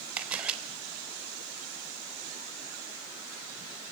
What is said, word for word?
(no speech)